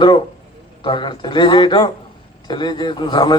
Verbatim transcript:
అందరూ అక్కడ తెలియజేయటం తెలియజేసిన సమస్య